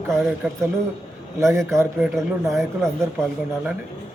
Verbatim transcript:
కార్యకర్తలు అలాగే కార్పొరేటర్లు నాయకులు అందరూ పాల్గొనాలని